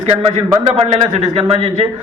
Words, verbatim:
scan machine बंद पडलेलं CT scan मशीनची